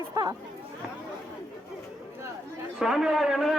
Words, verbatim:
స్వామివారి